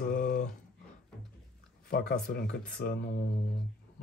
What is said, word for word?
să fac astfel încât să nu